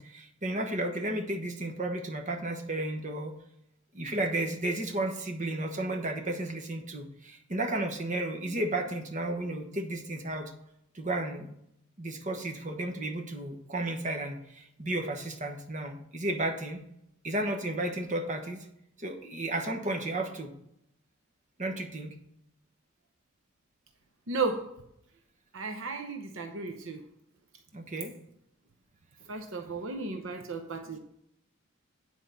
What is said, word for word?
Then you now feel like, okay, let me take this thing probably to my partner's parent, or you feel like there's there's this one sibling or someone that the person's listening to. In that kind of scenario, is it a bad thing to now, you know, take these things out to go and discuss it for them to be able to come inside and be of assistance? Now, is it a bad thing? Is that not inviting third parties? So i- at some point you have to, don't you think? No, I highly disagree with you. Okay. First of all, when you invite third parties,